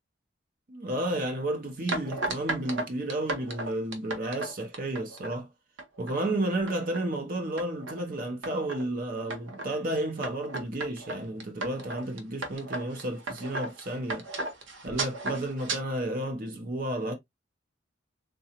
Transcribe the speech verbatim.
اه يعني برضو في الاهتمام بالكبير قوي بال- بالرعاية الصحية الصراحة. وكمان لما نرجع تاني الموضوع اللي هو اللي قلت لك الأنفاق والبتاع ده ينفع برضو الجيش. يعني انت دلوقتي عندك الجيش ممكن يوصل في سينا وفي ثانية. قال لك بدل ما كان هيقعد أسبوع، لا